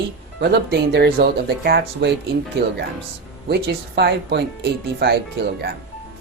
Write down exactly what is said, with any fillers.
will obtain the result of the cat's weight in kilograms, which is five point eight five kilograms.